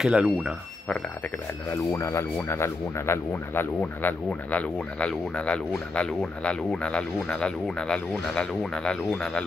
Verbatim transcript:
che la luna. Guardate che bella la luna, la luna, la luna, la luna, la luna, la luna, la luna, la luna, la luna, la luna, la luna, la luna, la luna, la luna, la luna, la luna, la luna, la luna.